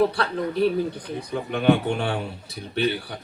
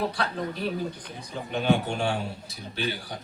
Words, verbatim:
Pat no din min kisi. Plak lang ako ng silbi.